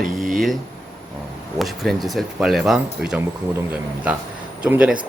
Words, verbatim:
이일 어, 워시프렌즈 셀프 빨래방 의정부 금호동점입니다. 좀 전에